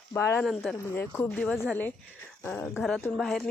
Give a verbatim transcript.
बाळानंतर म्हणजे खूप दिवस झाले घरातून बाहेर